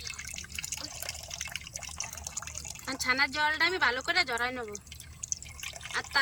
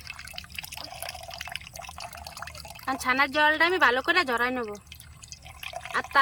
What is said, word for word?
ছানার জলটা আমি ভালো করে ঝরাই নেব। আর